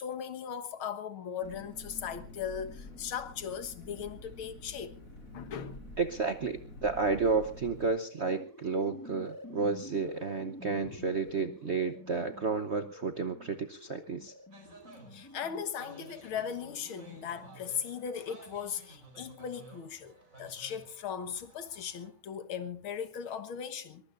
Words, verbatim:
so many of our modern societal structures begin to take shape. Exactly. The idea of thinkers like Locke, Rousseau, and Kant really did laid the groundwork for democratic societies. And the scientific revolution that preceded it was equally crucial, the shift from superstition to empirical observation.